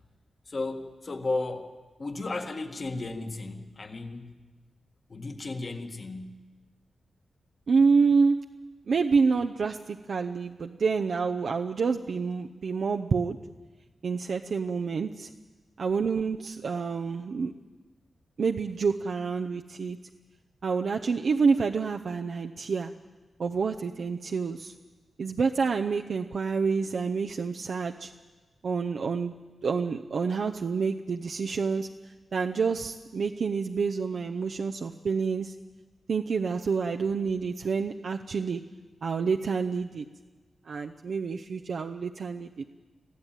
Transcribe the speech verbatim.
So so but would you actually change anything? I mean, would you change anything? Mm, maybe not drastically, but then I will, I will just be m- be more bold in certain moments. I wouldn't um, maybe joke around with it. I would actually, even if I don't have an idea of what it entails, it's better I make inquiries, I make some search on on on on how to make the decisions than just making it based on my emotions or feelings, thinking that oh I don't need it when actually I'll later need it and maybe in future I'll later need it.